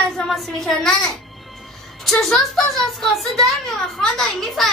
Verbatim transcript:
از ما میکرد. نه نه چشاست تا از کاسه در میومد. خواهن دایی میفهم